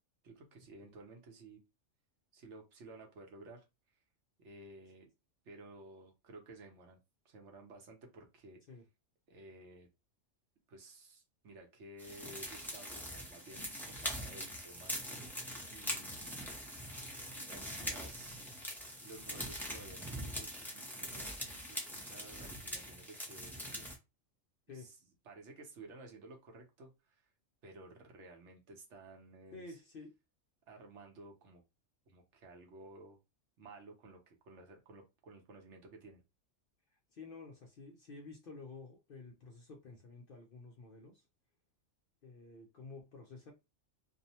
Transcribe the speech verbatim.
Yo creo que sí, eventualmente sí, sí lo, sí lo van a poder lograr, eh, pero creo que se demoran, se demoran bastante porque, Sí, eh, pues, mira que estamos más bien cada vez más y digamos que las, los modelos todavía no tienen muchísimo, muchas verificaciones de que sí, s- parece que estuvieran haciendo lo correcto, pero realmente están sí, sí, es, sí. armando como, como que algo malo con lo que, con las- con lo- con el conocimiento que tienen. Sí, no, o sea, sí, sí he visto luego el proceso de pensamiento de algunos modelos, eh, cómo procesan.